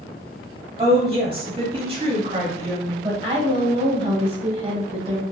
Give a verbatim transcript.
Oh, yes, if it be true, cried the young man. But I will know how this could head of the term